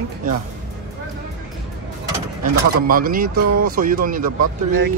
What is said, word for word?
Yeah. And has a magnet, so you don't need a battery.